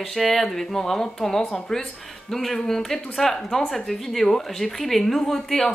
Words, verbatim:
cher, des vêtements vraiment tendance en plus. Donc je vais vous montrer tout ça dans cette vidéo. J'ai pris les nouveautés en